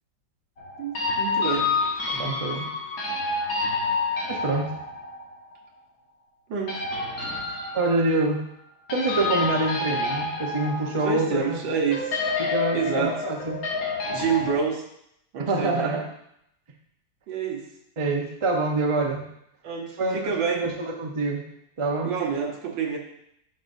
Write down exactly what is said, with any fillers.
Muito bem. Falta um bocadinho. Mas pronto. Pronto. Olha, Diogo, estamos então a combinar um treininho, que assim um puxa ao Pois outro temos, e é isso. fica, fica mais Exato. fácil. Gym Bros. Vamos treinar. E é isso. É isso. Tá bom, Diogo, olha. Pronto. Foi um Fica gosto, um bem. gosto falar contigo. Tá bom? Igualmente. Cumprimento.